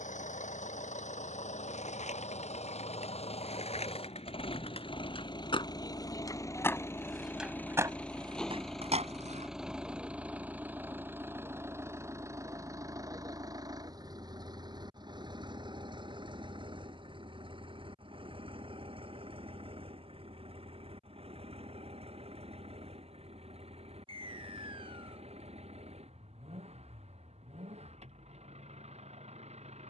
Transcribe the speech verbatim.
(no speech)